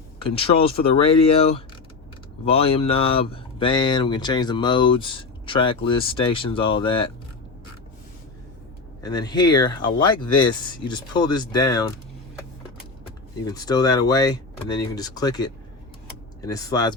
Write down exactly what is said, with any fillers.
controls for the radio, volume knob, band. We can change the modes, track list, stations, all that. And then here, I like this. You just pull this down. You can stow that away, and then you can just click it, and it slides